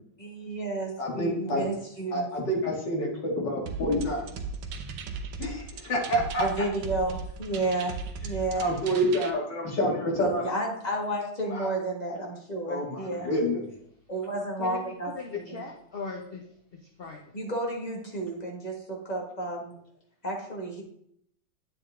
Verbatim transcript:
Yes, I we think I, miss you. I, I think I've seen that clip about forty times. A video, yeah, yeah. I'm forty times and I'm shouting every time. I, I watched it more than that, I'm sure. Oh my yeah. goodness. It wasn't long Can enough. Can you put in the chat or it's, it's private? You go to YouTube and just look up, um, actually,